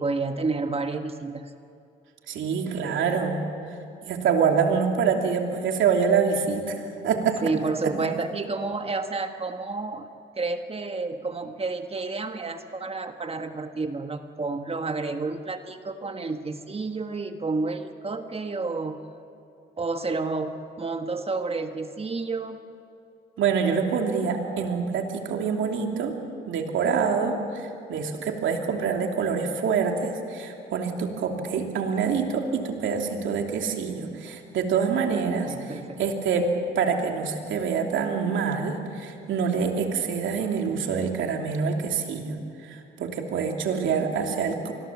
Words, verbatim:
podía tener varias visitas. Sí, claro. Y hasta guardas unos para ti después que se vaya la visita. Sí, por supuesto. ¿Y cómo, eh, o sea, cómo crees que, cómo, qué, qué idea me das para, para repartirlos? ¿Los, pon- los agrego en un platico con el quesillo y pongo el cupcake o, o se los monto sobre el quesillo? Bueno, yo lo pondría en un platico bien bonito, decorado, de esos que puedes comprar de colores fuertes. Pones tu cupcake a un ladito y tu pedacito de quesillo. De todas maneras, Vale, perfecto. este, para que no se te vea tan mal, no le excedas en el uso del caramelo al quesillo, porque puede chorrear hacia el